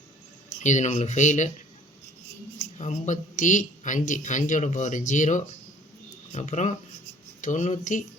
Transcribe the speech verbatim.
இது நம்மளுக்கு ஃபெயிலு. ஐம்பத்தி அஞ்சு அஞ்சோட பவர் ஜீரோ. அப்புறம் தொண்ணூற்றி